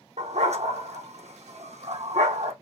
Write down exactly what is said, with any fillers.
(no speech)